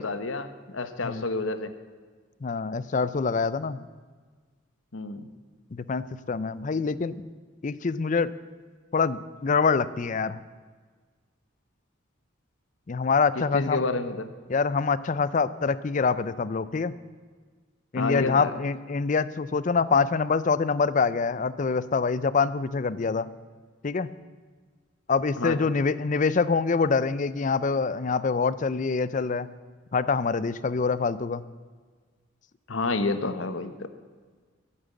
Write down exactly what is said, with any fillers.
बता दिया एस चार सौ हम्म, की वजह से। हाँ एस चार सौ लगाया था ना। हम्म। डिफेंस सिस्टम है भाई, लेकिन एक चीज मुझे थोड़ा गड़बड़ लगती है यार। ये हमारा अच्छा किस चीज खासा, के बारे में सर? यार हम अच्छा खासा तरक्की के राह पे थे सब लोग, ठीक है। हाँ इंडिया ये तो जहाँ है। इ- इंडिया सो, सोचो ना, पांचवें नंबर से चौथे नंबर पे आ गया है अर्थव्यवस्था वाइज, जापान को पीछे कर दिया था, ठीक है। अब इससे जो हाँ। निवे, निवेशक होंगे वो डरेंगे कि यहाँ पे यहाँ पे वॉर चल रही है, ये चल रहा है, घाटा हमारे देश का भी हो रहा है फालतू का। हाँ ये तो है, वही तो।